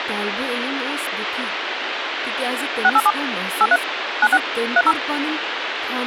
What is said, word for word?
طالبة علم اوس بكار تِکیٛازِ تٔمِس گوٚو محسوٗس زِ تٔمۍ کوٚر پنُن